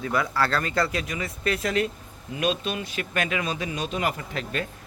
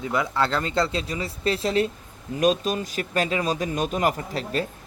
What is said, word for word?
এবার আগামীকালকের জন্য স্পেশালি নতুন শিপমেন্টের মধ্যে নতুন অফার থাকবে।